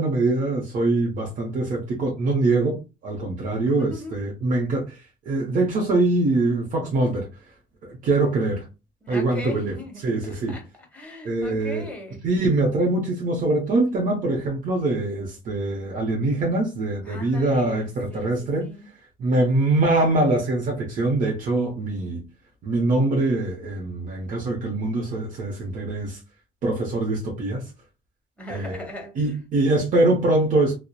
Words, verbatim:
medida soy bastante escéptico, no niego, al contrario, este, me encanta. Eh, de hecho, soy Fox Mulder, quiero creer, I want to believe, Ok. sí, sí, sí. Eh, Ok. sí, me atrae muchísimo, sobre todo el tema, por ejemplo, de este, alienígenas, de, de vida Ándale, sí, sí, extraterrestre. sí. Me mama la ciencia ficción, de hecho, mi, mi nombre, en, en caso de que el mundo se, se desintegre, es profesor distopías. Eh, y, y espero pronto, es-